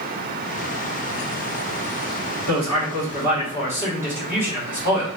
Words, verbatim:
Those articles provided for a certain distribution of the spoil.